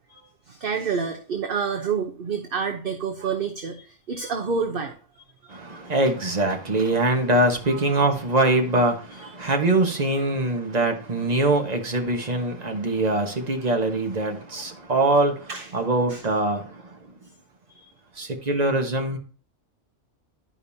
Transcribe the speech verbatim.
candler in a room with art deco furniture. It's a whole vibe. Exactly. And uh, speaking of vibe, uh, have you seen that new exhibition at the uh, City Gallery that's all about uh, secularism?